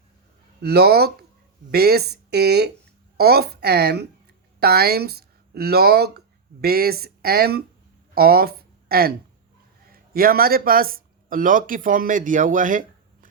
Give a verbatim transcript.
log base a of m times log base m of n। यह हमारे पास log की form में दिया हुआ है।